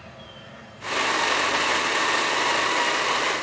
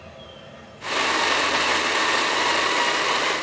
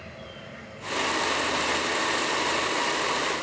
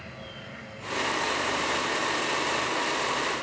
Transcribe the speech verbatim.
(no speech)